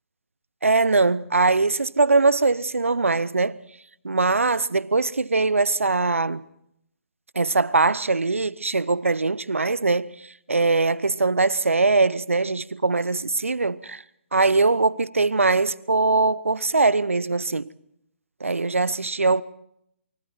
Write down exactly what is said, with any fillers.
É, não. Aí essas programações assim normais, né? Mas depois que veio essa essa parte ali que chegou pra gente mais, né? É, a questão das séries, né? A gente ficou mais acessível. Aí eu optei mais por, por série mesmo, assim. Aí eu já assisti ao.